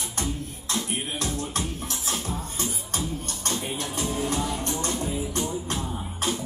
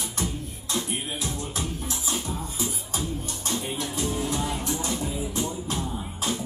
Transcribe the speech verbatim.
Y de nuevo, ella quiere más, voy más.